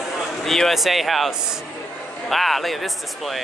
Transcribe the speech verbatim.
The U S A House. Wow, look at this display.